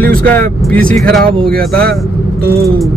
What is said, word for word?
उसका पीसी खराब हो गया था तो